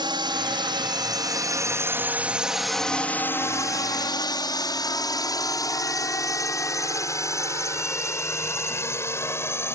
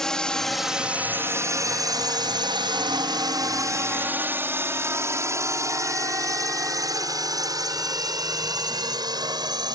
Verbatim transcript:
(no speech)